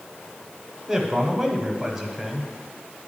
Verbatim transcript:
They have gone away, replied Zuchan.